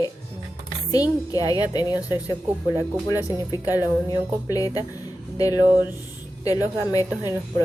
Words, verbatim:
sin que haya tenido sexo cópula. Cópula significa la unión completa de los, de los gametos en los